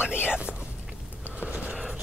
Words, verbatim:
twentieth.